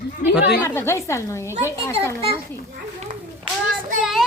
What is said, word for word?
ગઈ સાલ નો ગઈ આ સાલ નો નથી.